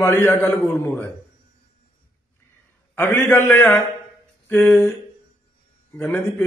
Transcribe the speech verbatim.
वाली है गल गोल मोड़ है। अगली गल यह है कि गन्ने की